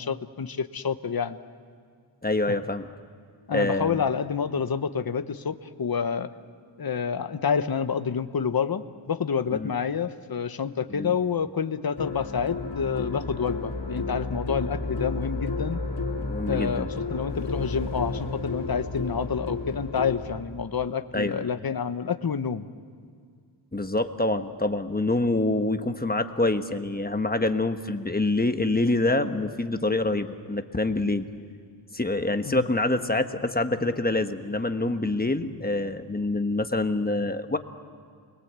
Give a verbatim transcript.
شرط تكون شيف شاطر يعني. ايوه ايوه فاهم. انا آه. بحاول على قد ما اقدر اظبط وجباتي الصبح و آه، انت عارف ان انا بقضي اليوم كله بره، باخد الوجبات معايا في شنطه كده، وكل تلات اربع ساعات آه، باخد وجبه. يعني انت عارف موضوع الاكل ده مهم جدا، مهم جدا. خصوصا لو انت بتروح الجيم، اه عشان خاطر لو انت عايز تبني عضله او كده، انت عارف يعني موضوع الاكل ايوه لا غنى عنه، الاكل والنوم. بالظبط، طبعا طبعا. والنوم و- ويكون في ميعاد كويس، يعني اهم حاجه النوم في الب- الليل الليلي ده مفيد بطريقه رهيبه، انك تنام بالليل. سي- يعني سيبك من عدد ساعات، عدد ساعات ده كده كده لازم، انما النوم بالليل آه، من من مثلا آه، وقت